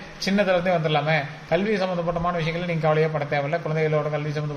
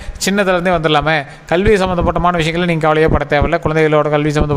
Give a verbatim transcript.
சின்னதுலேருந்தே வந்துடலாமே. கல்வி சம்மந்தப்பட்டமான விஷயங்களை நீங்கள் கவலையே பட தேவையில்லை. குழந்தைகளோட கல்வி சம்மந்தப்பட்ட